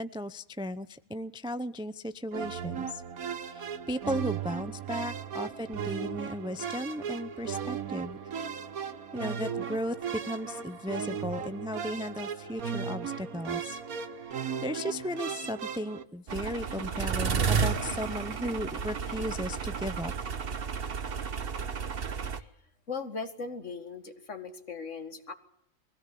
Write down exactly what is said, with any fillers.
mental strength in challenging situations. People who bounce back often gain wisdom and perspective. You know, that growth becomes visible in how they handle future obstacles. There's just really something very compelling about someone who refuses to give up. Well, wisdom gained from experience